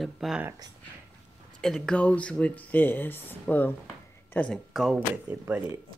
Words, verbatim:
The box, it goes with this. Well, it doesn't go with it, but it